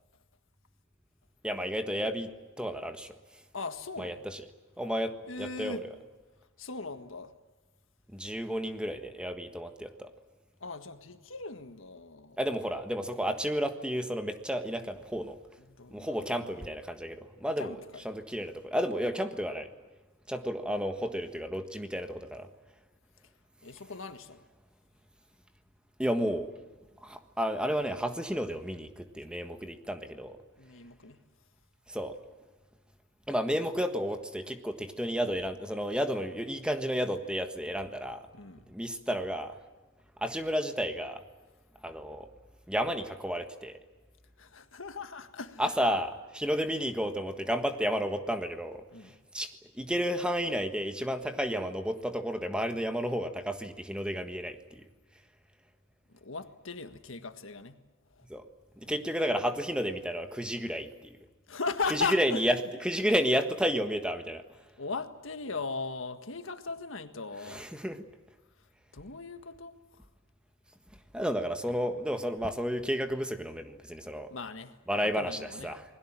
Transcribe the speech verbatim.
いや、まあ意外とエアビーとかならあるでしょ。あ、そうなの？前やったし。お前や、えやったよ、俺は。ー、そうなんだ。じゅうごにんぐらいでエアビー泊まってやった。あ、じゃあできるんだ。あ、でもほら、でもそこ、あちむらっていう、そのめっちゃ田舎の方の、もうほぼキャンプみたいな感じだけど、まあでも、ちゃんと綺麗なところ。あ、でも、いや、キャンプではない。ちゃんとあのホテルっていうか、ロッジみたいなとこだから。え、そこ何したの？いや、もう、あ、あれはね、初日の出を見に行くっていう名目で行ったんだけど、名目ね。そう。まあ、名目だと思ってて、結構適当に宿選んで、その宿のいい感じの宿ってやつで選んだら、うん、ミスったのが、阿智村自体が、あの、山に囲まれてて、朝、日の出見に行こうと思って頑張って山登ったんだけど、うん、行ける範囲内で一番高い山登ったところで、周りの山の方が高すぎて日の出が見えないっていう。終わってるよね、計画性がね。そうで結局だから初日の出見たのはくじぐらいっていうくじぐらいにやっくじぐらいにやっと太陽見えたみたいな。終わってるよ、計画立てないと。どういうこと？でもだからそのでもそのまあそういう計画不足の面も別にその、まあね、笑い話だしさ、